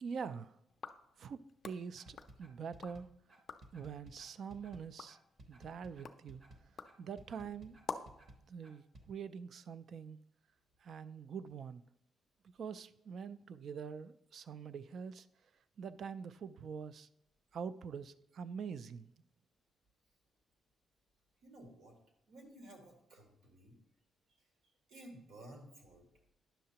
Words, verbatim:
Yeah, food tastes better when someone is there with you. That time, the creating something and good one. Because when together somebody else, that time the food was output is amazing. You know what? When you have a company, you burn food.